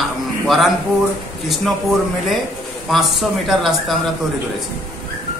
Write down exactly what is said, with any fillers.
ওয়ারানপুর কৃষ্ণপুর মিলে পাঁচশো মিটার রাস্তা আমরা তৈরি করেছি।